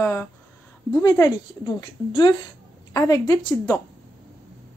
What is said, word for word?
euh, bout métallique. Donc deux avec des petites dents.